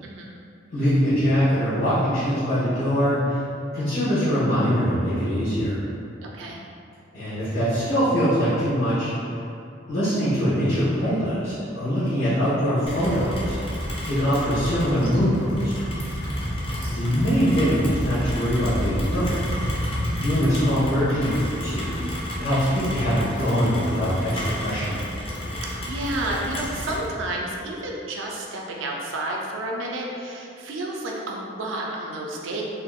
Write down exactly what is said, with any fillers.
Leaving a jacket or walking shoes by the door can serve as a reminder and make it easier. And if that still feels like too much, listening to a nature playlist or looking at outdoor photos can offer a similar mood boost. The main thing is not to worry about being perfect. Doing a small version of the routine helps keep the habit going without extra pressure. Yeah, you know, sometimes even just stepping outside for a minute feels like a lot on those days.